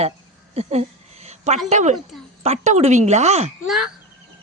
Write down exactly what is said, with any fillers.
பட்டை பட்டை விடுவீங்களா?